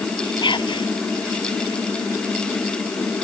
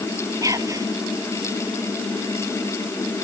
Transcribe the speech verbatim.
F.